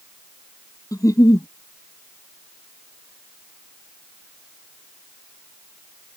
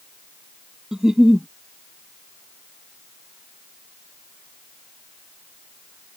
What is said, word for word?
(no speech)